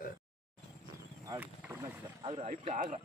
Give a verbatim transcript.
आग आग्रा आग्रा